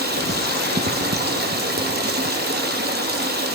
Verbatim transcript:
(no speech)